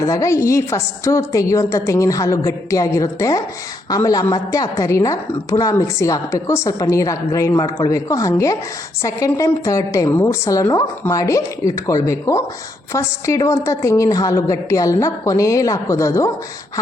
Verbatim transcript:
ಮಾಡಿದಾಗ ಈ ಫಸ್ಟು ತೆಗೆಯುವಂಥ ತೆಂಗಿನ ಹಾಲು ಗಟ್ಟಿಯಾಗಿರುತ್ತೆ. ಆಮೇಲೆ ಮತ್ತೆ ಆ ತರಿನ ಪುನಃ ಮಿಕ್ಸಿಗೆ ಹಾಕಬೇಕು, ಸ್ವಲ್ಪ ನೀರು ಹಾಕಿ ಗ್ರೈಂಡ್ ಮಾಡ್ಕೊಳ್ಬೇಕು. ಹಾಗೆ ಸೆಕೆಂಡ್ ಟೈಮ್ ಥರ್ಡ್ ಟೈಮ್ ಮೂರು ಸಲನೂ ಮಾಡಿ ಇಟ್ಕೊಳ್ಬೇಕು. ಫಸ್ಟ್ ಇಡುವಂಥ ತೆಂಗಿನ ಹಾಲು ಗಟ್ಟಿ ಹಾಲನ್ನ ಕೊನೆಯಲ್ಲಿ ಹಾಕೋದು.